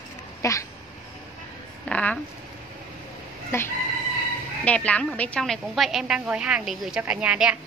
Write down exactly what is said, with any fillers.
Đây. Đó. Đây. Đẹp lắm, ở bên trong này cũng vậy, em đang gói hàng để gửi cho cả nhà đây ạ.